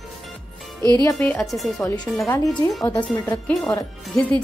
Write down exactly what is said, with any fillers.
Area पे अच्छे से सॉल्यूशन लगा लीजिए और दस मिनट रख के और घिस दीजिए।